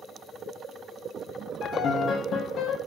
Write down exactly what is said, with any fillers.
(no speech)